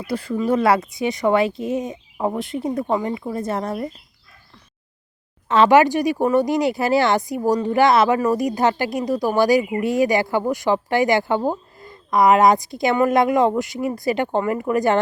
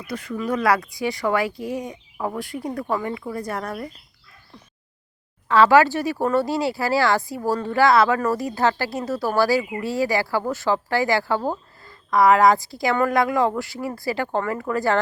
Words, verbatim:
কত সুন্দর লাগছে সবাইকে অবশ্যই কিন্তু কমেন্ট করে জানাবে। আবার যদি কোনো দিন এখানে আসি বন্ধুরা, আবার নদীর ধারটা কিন্তু তোমাদের ঘুরিয়ে দেখাবো, সবটাই দেখাবো। আর আজকে কেমন লাগলো অবশ্যই কিন্তু সেটা কমেন্ট করে জানাবে।